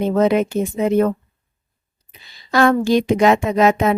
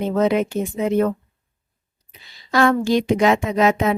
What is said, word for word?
વરે કેસરીઓ. આમ ગીત ગાતા ગાતા